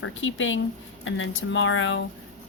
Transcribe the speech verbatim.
for keeping, and then tomorrow